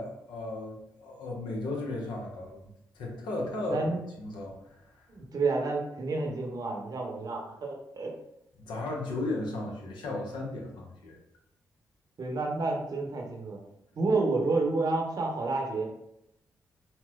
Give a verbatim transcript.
呃呃美洲这边算蛮高的，特特特别三，轻松。对啊，那肯定很轻松啊，不像我们这样。早上九点上学，下午三点放学。对，那那真太轻松了。不过我说，如果要上好大学，